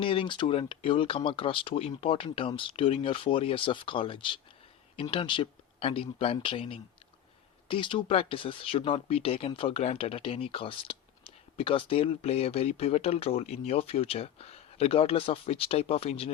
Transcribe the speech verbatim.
Engineering student, you will come across two important terms during your four years of college: internship and in-plant training. These two practices should not be taken for granted at any cost, because they will play a very pivotal role in your future, regardless of which type of engineering